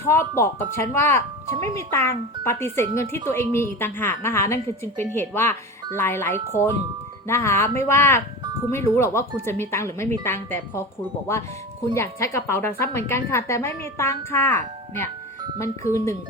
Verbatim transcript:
ชอบบอกกับฉันว่าฉันไม่มีตังค์ปฏิเสธเงินที่ตัวเองมีอีกต่างหากนะคะนั่นคือจึงเป็นเหตุว่าหลายๆคนนะคะไม่ว่าคุณไม่รู้หรอกว่าคุณจะมีตังค์หรือไม่มีตังค์แต่พอคุณบอกว่าคุณอยากใช้กระเป๋าดักทรัพย์เหมือนกันค่ะแต่ไม่มีตังค์ค่ะเนี่ยมันคือหนึ่ง